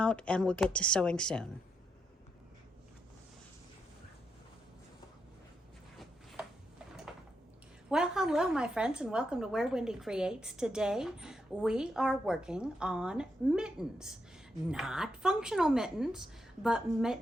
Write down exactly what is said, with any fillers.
out, and we'll get to sewing soon. Well, hello my friends, and welcome to Where Wendy Creates. Today we are working on mittens. Not functional mittens, but mittens